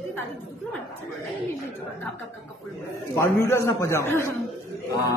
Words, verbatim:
Bermuda na pajama.